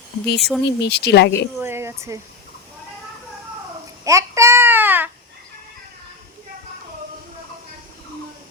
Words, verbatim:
ভীষণই মিষ্টি লাগে। হয়ে গেছে একটা